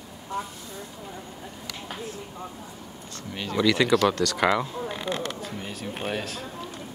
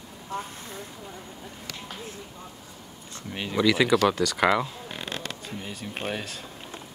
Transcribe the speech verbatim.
It's amazing. What do you think about this, Kyle? It's an amazing place.